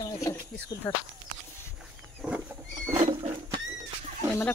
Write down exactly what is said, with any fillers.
biscuit ধর আমরা